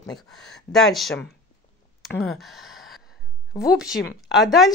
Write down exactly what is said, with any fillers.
Дальше. В общем, а дальше